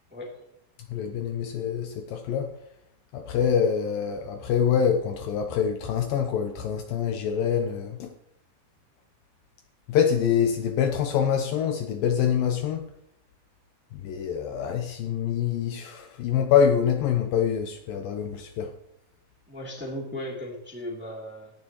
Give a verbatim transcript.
Ouais. J'avais bien aimé ce- cet arc-là. Après, euh, après, ouais, contre, après Ultra Instinct, quoi. Ultra Instinct, Jiren. euh. En fait, c'est des, c'est des belles transformations, c'est des belles animations. Mais euh, ah, ils, ils, ils m'ont pas eu, honnêtement, ils m'ont pas eu euh, Super Dragon Ball Super. Moi, je t'avoue que, ouais, comme tu. Bah,